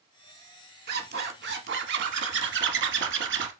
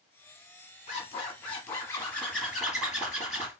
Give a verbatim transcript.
(no speech)